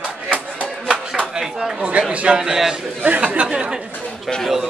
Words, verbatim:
Oh, get me shiny head.